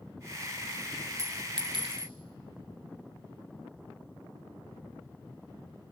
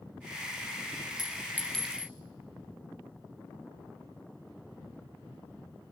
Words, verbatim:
(no speech)